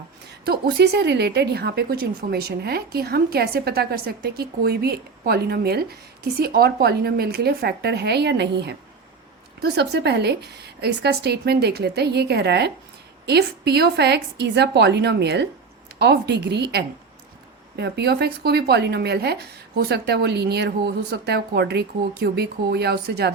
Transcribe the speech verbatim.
तो उसी से रिलेटेड यहाँ पे कुछ इन्फॉर्मेशन है कि हम कैसे पता कर सकते हैं कि कोई भी पॉलिनोमियल किसी और पॉलिनोमियल के लिए फैक्टर है या नहीं है। तो सबसे पहले इसका स्टेटमेंट देख लेते हैं। ये कह रहा है if P of x is a polynomial of degree N. P of x को भी पॉलिनोमियल है, हो सकता है वो लीनियर हो, हो सकता है वो क्वाड्रिक हो, क्यूबिक हो या उससे ज़्यादा